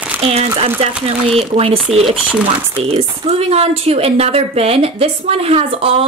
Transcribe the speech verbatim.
and I'm definitely going to see if she wants these. Moving on to another bin. This one has all